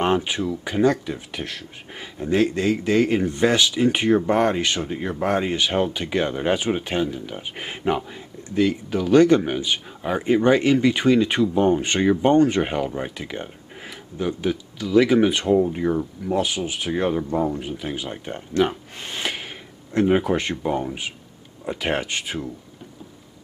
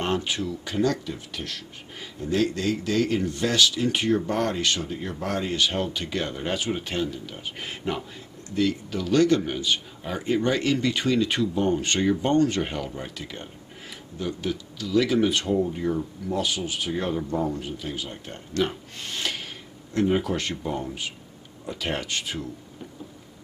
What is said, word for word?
onto connective tissues, and they, they, they invest into your body so that your body is held together. That's what a tendon does. Now, the, the ligaments are right in between the two bones, so your bones are held right together. The, the, the ligaments hold your muscles to your other bones and things like that. Now, and then of course your bones attach to